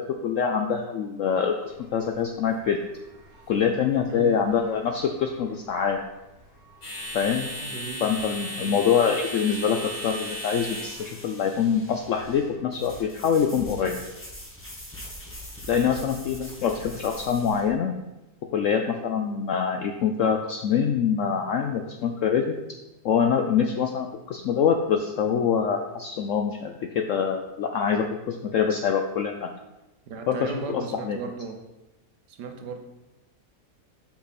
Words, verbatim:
في كلية عندها ال- القسم بتاع الذكاء الاصطناعي كريدت، كلية تانية هتلاقي عندها نفس القسم بس عام، فاهم؟ فأنت الموضوع يجي بالنسبة لك اختار اللي أنت عايزه، بس شوف اللي هيكون أصلح ليك وفي نفس الوقت يحاول يكون قريب. لأن مثلا في ناس ما بتحبش أقسام معينة، في كليات مثلا آه، يكون فيها قسمين آه، عام وقسمين كريدت، وهو نا- نفسه مثلا في القسم دوت، بس هو حاسس إن هو مش قد كده، لأ عايز آخد قسم تاني بس هيبقى في كلية تانية. يعني فأنت تقريبا شوف برضه الأصلح سمعت ليك. برضه سمعت برضه